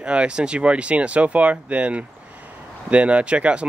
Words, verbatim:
uh, since you've already seen it so far, then then uh, check out some